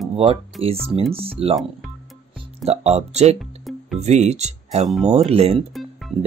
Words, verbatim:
What is means long? The object which have more length